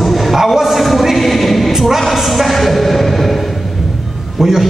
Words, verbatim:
عواصف ريح ترقص نخلة ويحيي